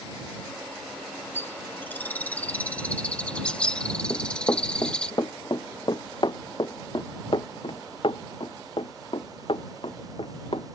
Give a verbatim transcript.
(no speech)